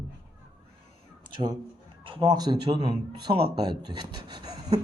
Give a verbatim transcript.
저 초등학생 저는 성악가 해도 되겠다.